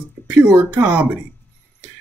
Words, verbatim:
pure comedy.